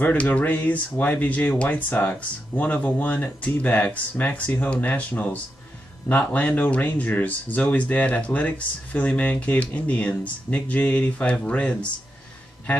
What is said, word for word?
Vertigo Rays, Y B J White Sox, one of a one D-backs, Maxie Ho Nationals, Notlando Rangers, Zoe's Dad Athletics, Philly Man Cave Indians, Nick J eighty-five Reds,